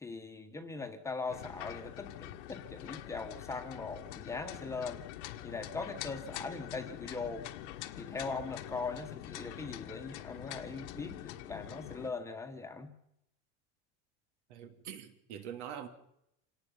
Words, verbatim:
Thì giống như là người ta lo sợ, người ta tích tích trữ dầu xăng rồi giá nó sẽ lên, thì là có cái cơ sở thì người ta dựa vô. Thì theo ông là coi nó sẽ dựa vào cái gì để ông có thể biết là nó sẽ lên hay là nó giảm? Vậy tôi nói ông